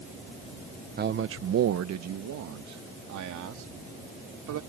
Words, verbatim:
How much more did you want? I asked.